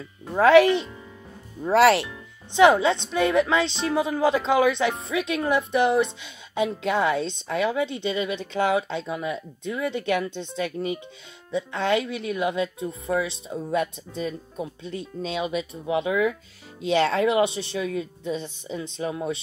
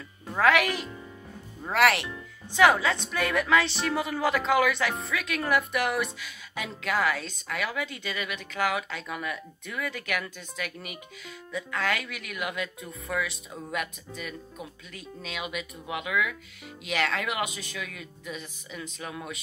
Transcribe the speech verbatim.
Right? Right. So, let's play with my Sea Modern watercolors. I freaking love those. And guys, I already did it with a cloud. I'm gonna do it again, this technique. But I really love it to first wet the complete nail with the water. Yeah, I will also show you this in slow motion.